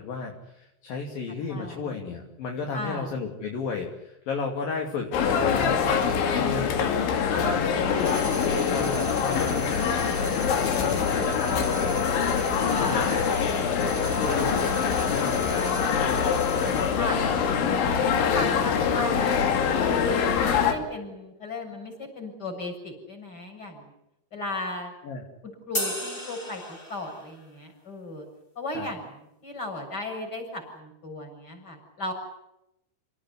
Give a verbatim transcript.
ว่าใช้ซีรีส์มาช่วยเนี่ยมันก็ทำให้เราสนุกไปด้วยแล้วเราก็ได้ฝึกเป็นเขาเรียกมันไม่ใช่เป็นตัวเบสิกด้วยนะอย่างเวลาใช่คุณครูที่ทั่วไปเขาสอนอะไรอย่างเงี้ยเออเพราะว่าอย่างครับที่เราอะได้ได้ศัพท์บางตัวอย่างเงี้ยค่ะเรา